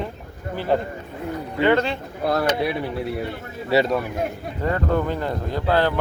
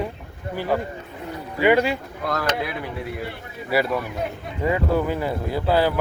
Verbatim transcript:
ਮਹੀਨੇ ਦੀ ਡੇਢ ਦੀ ਡੇਢ ਮਹੀਨੇ ਦੀ ਡੇਢ ਦੋ ਮਹੀਨੇ ਡੇਢ ਦੋ ਮਹੀਨੇ ਸੋਈ